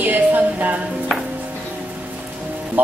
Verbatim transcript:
Van Damme.